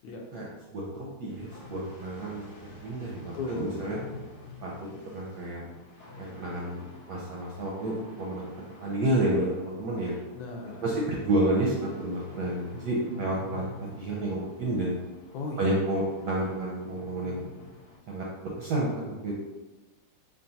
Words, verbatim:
Iya, kayak sebuah trofi ya, sebuah kenangan indah gitu. Aku lihat misalnya aku pernah kayak kayak kenangan masa-masa waktu momen pertandingan ya teman-teman ya. Nah, pasti perjuangannya sangat berat. Pasti lewat latihan yang rutin dan oh banyak iya. mau kenangan-kenangan momen yang sangat berkesan kan gitu.